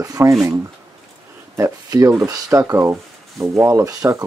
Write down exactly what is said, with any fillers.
the framing, that field of stucco, the wall of stucco